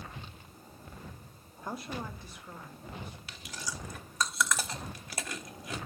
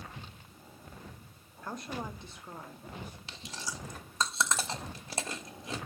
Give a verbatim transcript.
How shall I describe this?